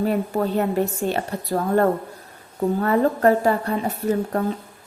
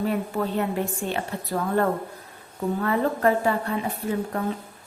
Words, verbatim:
men po hian be se a pha chuang lo kum nga luk kalta khan a film kang